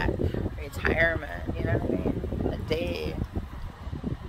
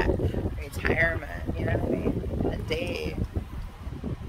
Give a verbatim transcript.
retirement, you know what I mean? A day